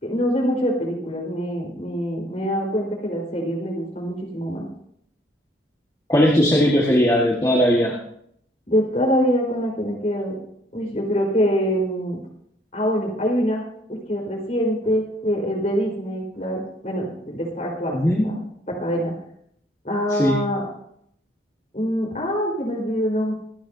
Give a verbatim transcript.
No soy mucho de películas, me, me, me he dado cuenta que las series me gustan muchísimo más. ¿Cuál es tu serie preferida de toda la vida? De toda la vida con la que me quedo, uy, yo creo que, mm, ah, bueno, hay una uy, que es reciente, que es de Disney, Plus, bueno, de Star Plus, esta, Ujú. esta cadena. Sí. Ah, mm, ah, se me olvidó, no.